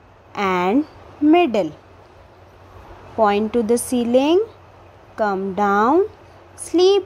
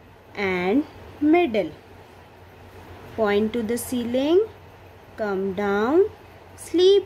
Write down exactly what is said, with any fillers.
and middle. Point to the ceiling, come down, sleep